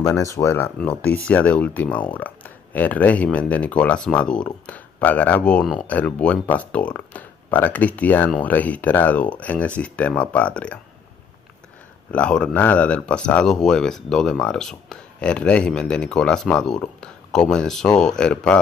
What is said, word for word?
Venezuela, noticia de última hora. El régimen de Nicolás Maduro pagará bono El Buen Pastor para cristianos registrados en el sistema Patria. La jornada del pasado jueves dos de marzo, el régimen de Nicolás Maduro comenzó el pago